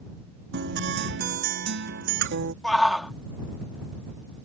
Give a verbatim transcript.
Fuck!